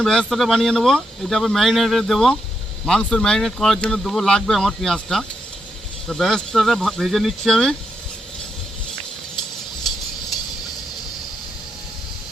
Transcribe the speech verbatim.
বেরেস্তাটা বানিয়ে নেবো। এটা আবার ম্যারিনেটে দেবো, মাংসের ম্যারিনেট করার জন্য দেবো, লাগবে আমার পেঁয়াজটা। তো বেরেস্তাটা ভেজে নিচ্ছি আমি।